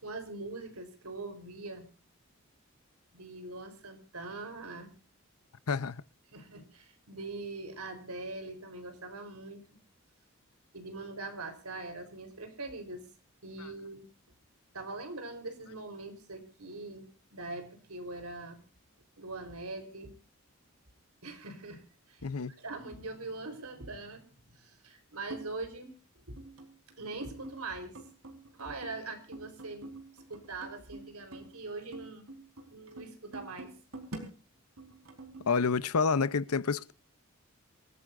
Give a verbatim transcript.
com as músicas que eu ouvia de Luan Santana, de Adele, também gostava muito, e de Manu Gavassi. Ah, eram as minhas preferidas. E tava lembrando desses momentos aqui, da época que eu era Luanete, Uhum. gostava muito de ouvir Luan Santana, mas hoje nem escuto mais. Qual era a que você escutava assim antigamente e hoje não, não escuta mais? Olha, eu vou te falar, naquele tempo eu escutava